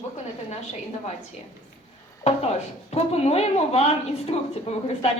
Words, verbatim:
виконати наші інновації. Отож, пропонуємо вам інструкцію по використанню